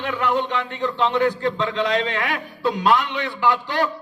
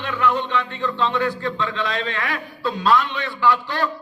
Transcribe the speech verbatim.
अगर राहुल गांधी और कांग्रेस के बरगलाए हुए हैं तो मान लो इस बात को।